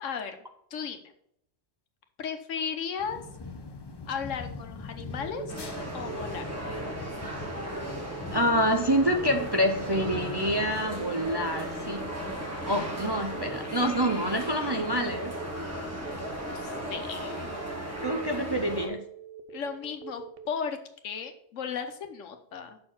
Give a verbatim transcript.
A ver, tú dime, ¿preferirías hablar con los animales o volar? Ah, siento que preferiría volar, sí. Oh, no, espera. No, no, no, no es con los animales. Sí. ¿Tú qué preferirías? Lo mismo, porque volar se nota.